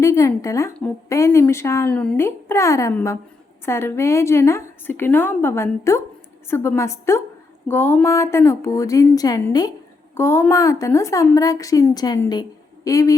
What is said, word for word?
రెండు గంటల ముప్పై నిమిషాల నుండి ప్రారంభం. సర్వే జన సుఖినో భవంతు. శుభమస్తు. గోమాతను పూజించండి, గోమాతను సంరక్షించండి. ఈ